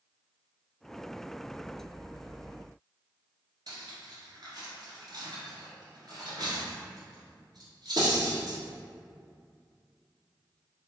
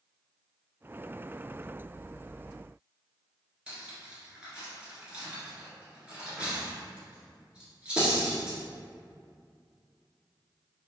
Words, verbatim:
(no speech)